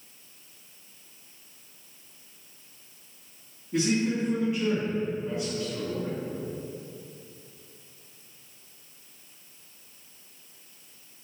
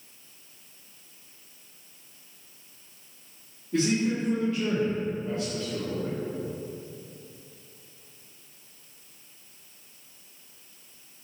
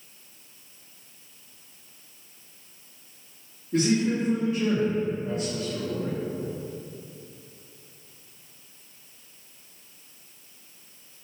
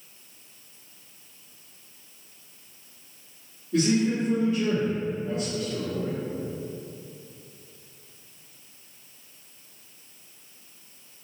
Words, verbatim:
Is he fit for the journey? asked Mister Roy.